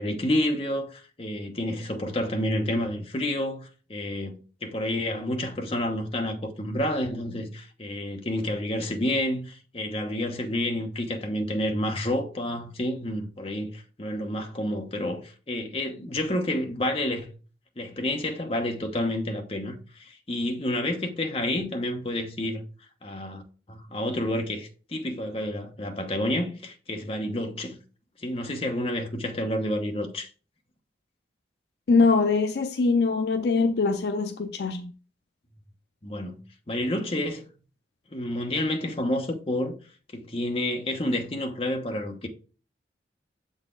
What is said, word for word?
el equilibrio, eh, tienes que soportar también el tema del frío, eh, que por ahí a muchas personas no están acostumbradas, entonces eh, tienen que abrigarse bien. El abrigarse bien implica también tener más ropa, ¿sí? Mm, Por ahí no es lo más cómodo, pero eh, eh, yo creo que vale la, la experiencia esta, vale totalmente la pena. Y una vez que estés ahí, también puedes ir a, a otro lugar que es típico de acá de la, de la Patagonia, que es Bariloche. ¿Sí? No sé si alguna vez escuchaste hablar de Bariloche. No, de ese sí no, no he tenido el placer de escuchar. Bueno, Bariloche es mundialmente famoso por que tiene, es un destino clave para lo que